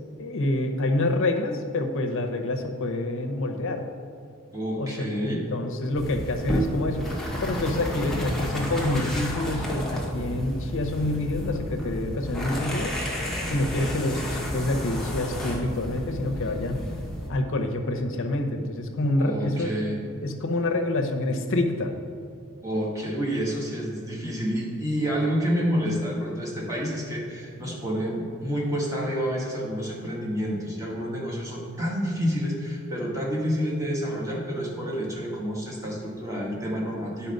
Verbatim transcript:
Eh, hay unas reglas, pero pues las reglas se pueden moldear. O Ok. sea, entonces lo que hay que hacer es como eso. Pero entonces aquí, aquí son como muy rígidos, eh, aquí en Chía son muy rígidos, la Secretaría de Educación es muy rígida y no quiere que los chicos de aquí de Chía estudien virtualmente, sino que vayan al colegio presencialmente. Entonces es como un, re- Ok. eso es como una regulación estricta. Ok, uy, eso sí es difícil. Y, y algo que me molesta de pronto de este país es que nos pone muy cuesta arriba a veces algunos emprendimientos y algunos negocios son tan difíciles, pero tan difíciles de desarrollar, pero es por el hecho de cómo se está estructurado el tema normativo.